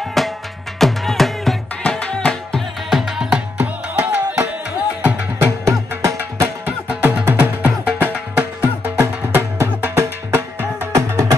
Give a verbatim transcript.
(no speech)